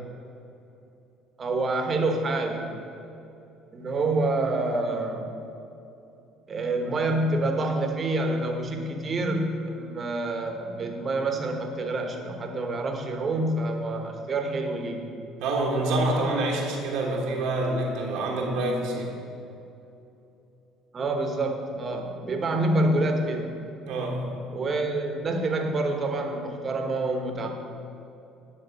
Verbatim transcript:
هو حلو في حاجة، إن هو المية بتبقى ضحلة فيه، يعني لو مشيت كتير ما المية مثلا ما بتغرقش لو حد ما بيعرفش يعوم، فهو اختيار حلو ليه. اه، ونظامها كمان عيشش كده، يبقى فيه بقى اللي انت يبقى عندك برايفسي. اه بالظبط، اه بيبقى عاملين برجولات كده. اه. والناس هناك برضو طبعا محترمة ومتعاونة.